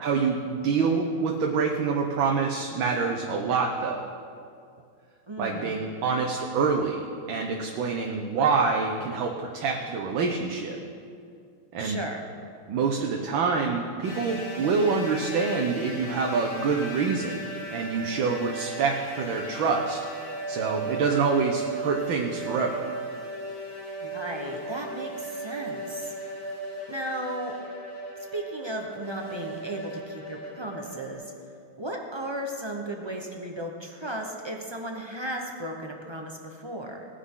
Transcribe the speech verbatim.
How you deal with the breaking of a promise matters a lot, though. Like being honest early and explaining why can help protect the relationship. And sure. Most of the time, people will understand if you have a good reason and you show respect for their trust. So it doesn't always hurt things forever. Right, that makes sense. Now, speaking of not being able to keep your promises, what are some good ways to rebuild trust if someone has broken a promise before?